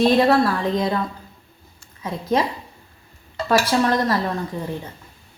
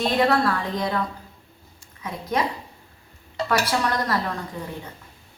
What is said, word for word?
ജീരകം നാളികേരം അരയ്ക്കുക, പച്ചമുളക് നല്ലോണം കീറിയിടുക.